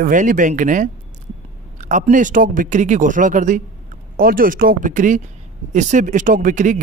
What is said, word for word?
valley bank ने अपने stock बिक्री की घोषणा कर दी और जो स्टॉक बिक्री इससे स्टॉक बिक्री